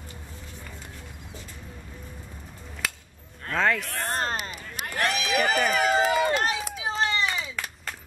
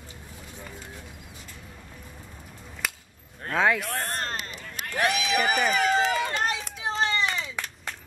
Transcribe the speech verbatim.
Nice. Get there.